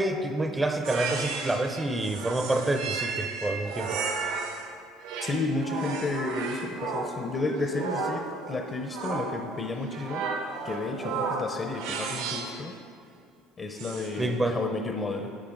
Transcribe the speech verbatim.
muy clásica, la neta, sí la ves y forma parte de tu psique por algún tiempo. Sí, mucha gente le gusta que pasa eso. Yo de, de series así, la que he visto, la que veía muchísimo, que de hecho creo que es la serie que más he visto, es la de Big Bang. How I Met Your Mother.